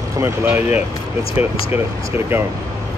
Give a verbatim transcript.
Comment below, yeah, let's get it, let's get it, let's get it going.